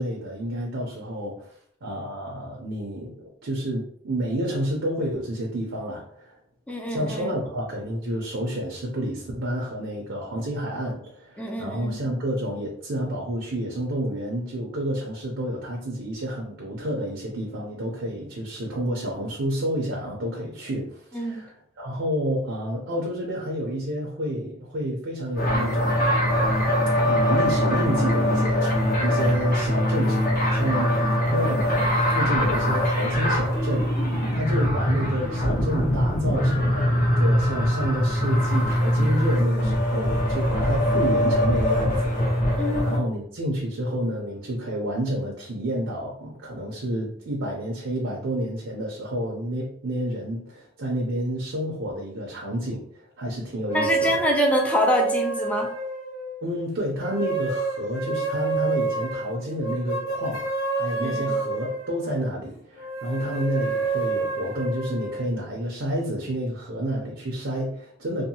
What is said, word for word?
类的，应该到时候呃，你就是每一个城市都会有这些地方啊。嗯像春晚嗯的话，肯定就是首选是布里斯班和那个黄金海岸，嗯然后嗯像各种野自然保护区、野生动物园，就各个城市都有它自己一些很独特的一些地方，你都可以就是通过小红书搜一下，然后都可以去。嗯然后呃，澳洲这边还有一些会会非常有那种呃历史印记的一些城一些小镇上，像墨尔本附近有一些淘金小镇，它就把那个小镇打造成了一个像上个世纪淘金热那个时候，就把它复原成那个样子。然后你进去之后呢，你就可以完整的体验到，嗯可能是一百年前、一百多年前的时候，那那些人在那边生活的一个场景，还是挺有那是意思的。真的就能淘到金子吗？嗯，对，它那个河就是他他们以前淘金的那个矿，还有那些河都在那里。然后他们那里会有活动，就是你可以拿一个筛子去那个河那里去筛，真的